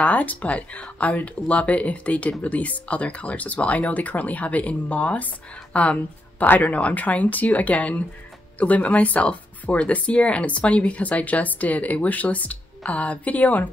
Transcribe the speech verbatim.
that, but I would love it if they did release other colors as well. I know they currently have it in moss, um, but I don't know. I'm trying to, again, limit myself for this year, and it's funny because I just did a wish list uh, video, and